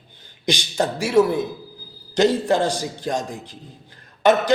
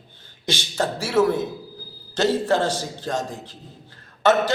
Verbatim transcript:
इस तकदीरों में कई तरह से क्या देखी और